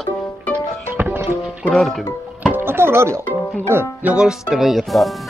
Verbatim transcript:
これあるけど。あ、タオルあるよ。うん、汚れ吸ってもいいやつが